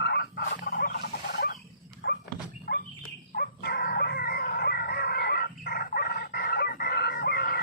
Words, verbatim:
(no speech)